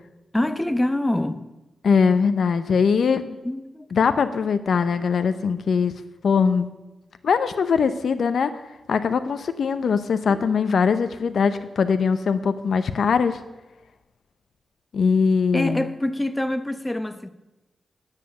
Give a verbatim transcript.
Ai, que legal. É verdade. Aí dá para aproveitar, né? A galera assim que for menos favorecida, né? Acaba conseguindo acessar também várias atividades que poderiam ser um pouco mais caras. É, E é porque também por ser uma